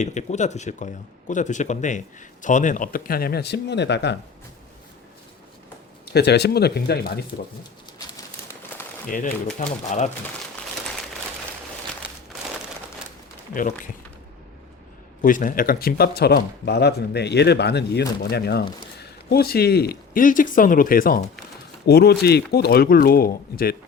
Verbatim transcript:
이렇게 꽂아 두실 거예요. 꽂아 두실 건데 저는 어떻게 하냐면 신문에다가, 그래서 제가 신문을 굉장히 많이 쓰거든요. 얘를 이렇게 한번 말아줍니다. 이렇게 보이시나요? 약간 김밥처럼 말아주는데, 얘를 마는 이유는 뭐냐면 꽃이 일직선으로 돼서 오로지 꽃 얼굴로 이제